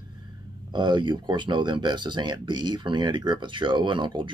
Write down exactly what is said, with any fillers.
Uh, you, of course, know them best as Aunt Bee from the Andy Griffith Show and Uncle